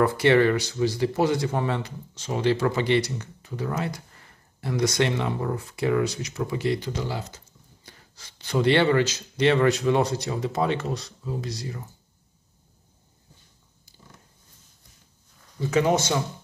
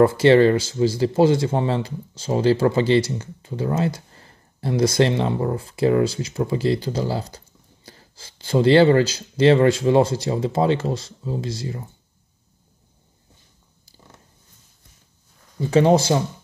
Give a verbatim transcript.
of carriers with the positive momentum, so they're propagating to the right, and the same number of carriers which propagate to the left. So the average, the average velocity of the particles will be zero. We can also